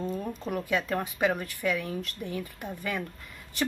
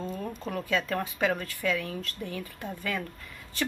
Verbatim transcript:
Eu coloquei até umas pérolas diferentes dentro, tá vendo? Tipo